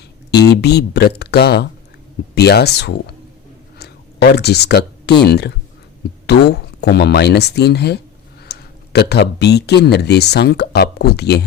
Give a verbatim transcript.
A B वृत्त का व्यास हो और जिसका केंद्र दो कोमा माइनस तीन है तथा बी के निर्देशांक आपको दिए हैं